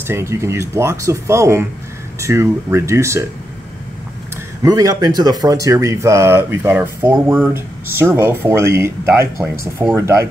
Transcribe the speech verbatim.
tank, you can use blocks of foam to reduce it. Moving up into the front here, we've uh, we've got our forward servo for the dive planes, the forward dive